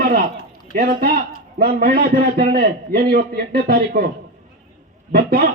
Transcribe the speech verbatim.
ಏನಂತ ನಾನು ಮಹಿಳಾ ದಿನಾಚರಣೆ ಏನು ಇವತ್ತು ಎಂಟನೇ ತಾರೀಕು ಬಂತು